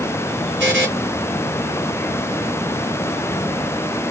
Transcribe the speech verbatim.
(no speech)